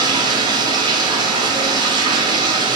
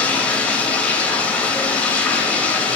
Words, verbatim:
(no speech)